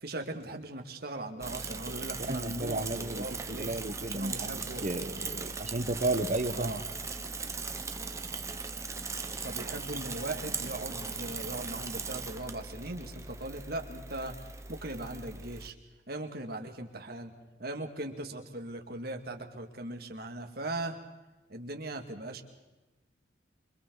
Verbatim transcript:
في شركات ما بتحبش انك تشتغل عندها اصلا، يقول لك انا مشغول على النبي في البلاد وكده محدش عشان انت طالب. ايوه طبعا. فبيحبوا ان الواحد يقعد يقعد معاهم بالثلاث والاربع سنين، بس انت طالب لا، انت ممكن يبقى عندك جيش، ايه ممكن يبقى عليك امتحان، ايه ممكن تسقط في الكليه بتاعتك فما تكملش معانا، فالدنيا ما بتبقاش